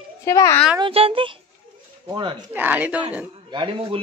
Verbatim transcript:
से बा आनुचंती कोन आनी गाड़ी दउचंती गाड़ी मु